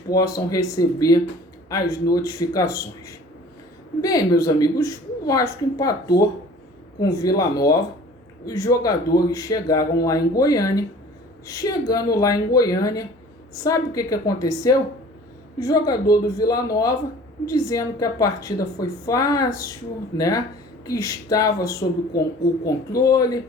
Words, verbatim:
possam receber as notificações. Bem, meus amigos, o Vasco empatou com o Vila Nova. Os jogadores chegaram lá em Goiânia. Chegando lá em Goiânia, sabe o que, que aconteceu? O jogador do Vila Nova dizendo que a partida foi fácil, né? Que estava sob o controle,